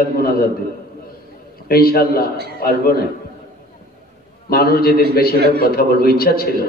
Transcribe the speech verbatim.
মোনাজাত দিল ইনশাআল্লাহ পারবো না। মানুষ যেদিন বেশিরভাগ কথা বলবো ইচ্ছা ছিল